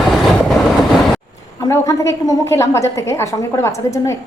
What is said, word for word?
আমরা ওখান থেকে একটু মোমো খেলাম বাজার থেকে, আর সঙ্গে করে বাচ্চাদের জন্য